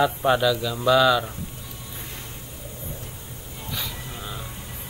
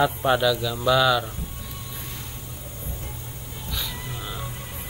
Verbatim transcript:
pada gambar. Nah,